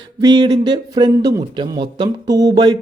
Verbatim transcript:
വീടിൻ്റെ ഫ്രണ്ട് മുറ്റം മൊത്തം ടു ബൈ